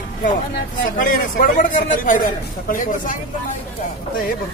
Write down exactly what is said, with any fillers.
सकाळी बडबड करण्यात फायदा नाही. सकाळी सांगितलं नाही.